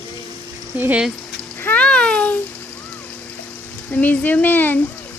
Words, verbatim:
Yes. Hi! Let me zoom in.